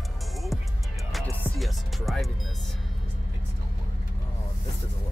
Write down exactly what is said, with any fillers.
Oh, yeah. I just see us driving this. It still works. Oh, this doesn't work.